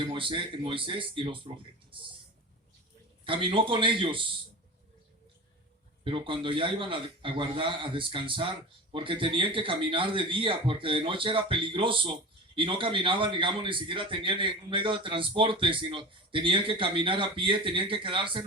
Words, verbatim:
de Moisés, Moisés y los profetas. Caminó con ellos, pero cuando ya iban a, a guardar, a descansar, porque tenían que caminar de día, porque de noche era peligroso, y no caminaban, digamos, ni siquiera tenían un medio de transporte, sino tenían que caminar a pie, tenían que quedarse en